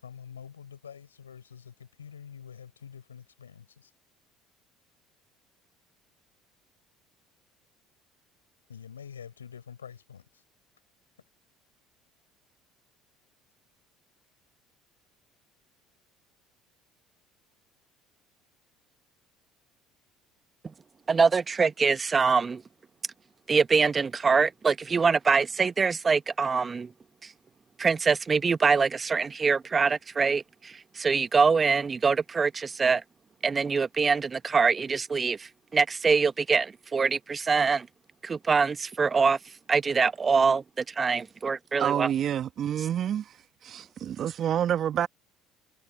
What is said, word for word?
from a mobile device versus a computer, you would have two different experiences. And you may have two different price points. Another trick is um, the abandoned cart. Like if you want to buy, say there's like um, Princess, maybe you buy like a certain hair product, right? So you go in, you go to purchase it, and then you abandon the cart. You just leave. Next day you'll be getting forty percent coupons for off. I do that all the time. It worked really oh, well. Oh, yeah. Mm-hmm. That's why I'll never buy.